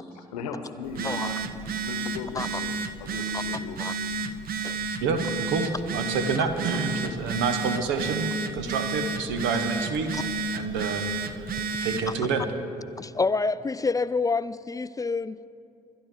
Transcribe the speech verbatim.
And it helps me like yeah, cool. I'd second that. A nice conversation, constructive. See you guys next week, and uh, take care till then. All right, I appreciate everyone. See you soon.